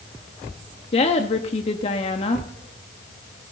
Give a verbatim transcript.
"Dead," repeated Diana.